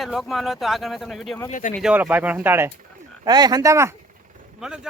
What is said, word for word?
લોક માં લો તો આગળ મેં તમને વિડીયો મોકલી તો નહીં જવો ભાઈ પણ હંતાડે એ હંતામાં